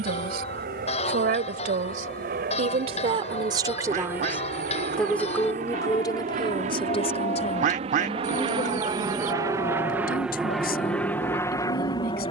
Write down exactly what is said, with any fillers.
Doors, for out of doors, even to their uninstructed eyes, there was a gloomy, brooding appearance of discontent. Don't talk so.